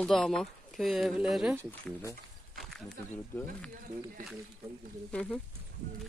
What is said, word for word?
oldu ama köy evleri. Çek şöyle. Mesela böyle dön. Böyle tekrar yukarı tekrar. Hı hı.